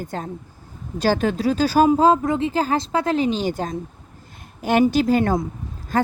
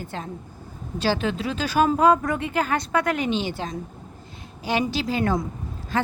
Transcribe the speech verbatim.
চান, যত দ্রুত সম্ভব রোগীকে হাসপাতালে নিয়ে যান। অ্যান্টিভেনম